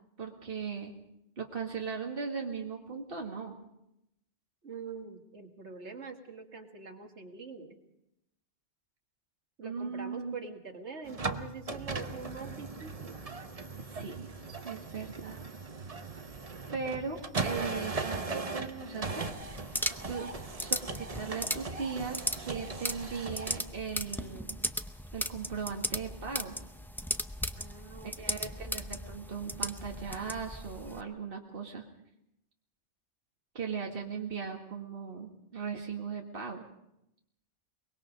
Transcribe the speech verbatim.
porque lo cancelaron desde el mismo punto, no. Mm, el problema es que lo cancelamos en línea. Lo compramos Mm, por internet, entonces eso lo hace más difícil. sí, es verdad. Pero, eh, ¿sabes qué podemos hacer? Tú solicitarle a tus tías que te envíen el, el comprobante de pago. Ah, Ella ok. debe tener de pronto un pantallazo o alguna cosa que le hayan enviado como recibo de pago.